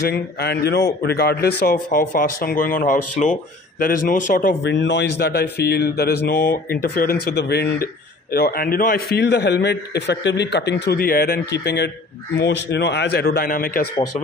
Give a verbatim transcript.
And you know, regardless of how fast I'm going or how slow, there is no sort of wind noise that I feel. There is no interference with the wind. You know, and you know, I feel the helmet effectively cutting through the air and keeping it most, you know, as aerodynamic as possible.